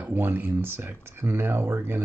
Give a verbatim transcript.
one insect. And now we're gonna